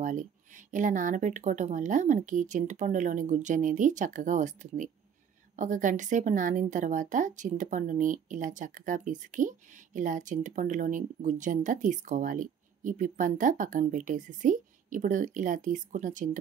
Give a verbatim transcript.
పెట్టుకోవాలి. ఇలా నానబెట్టుకోవటం వల్ల మనకి చింతపండులోని గుజ్జు అనేది చక్కగా వస్తుంది. ఒక గంట సేపు నానిన తర్వాత చింతపండుని ఇలా చక్కగా పిసికి ఇలా చింతపండులోని గుజ్జంతా తీసుకోవాలి. ఈ పిప్పంతా పక్కన పెట్టేసేసి ఇప్పుడు ఇలా తీసుకున్న చింత